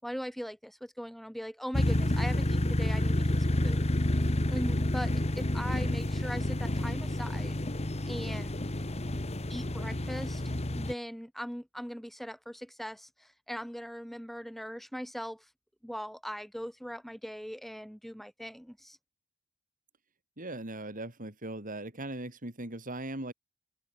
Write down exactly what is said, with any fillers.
Why do I feel like this? What's going on? I'll be like, oh my goodness, I haven't eaten today. I need to eat some food. And, but if I make sure I set that time aside and eat breakfast, then I'm I'm gonna be set up for success, and I'm gonna remember to nourish myself while I go throughout my day and do my things. Yeah, no, I definitely feel that. It kind of makes me think of so I am like